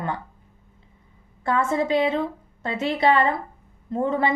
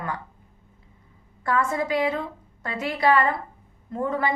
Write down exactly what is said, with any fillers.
కాసుల పేరు ప్రతీకారం మూడు మంది